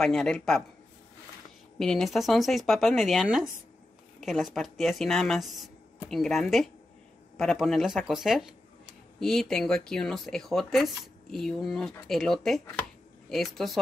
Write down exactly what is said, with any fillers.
acompañar el pavo. Miren, estas son seis papas medianas que las partí así nada más en grande para ponerlas a cocer. Y tengo aquí unos ejotes y unos elote. Estos son